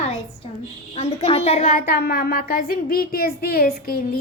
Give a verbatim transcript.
చాలా ఇష్టం. అందుకని ఆ తర్వాత మా మా కజిన్ బీటీఎస్ ది వేసుకుంది.